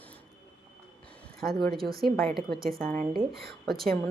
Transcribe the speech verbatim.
అది కూడా చూసి బయటకు వచ్చేసానండి. వచ్చే ముందు